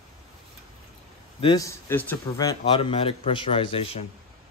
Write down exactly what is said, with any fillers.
This is to prevent automatic pressurization.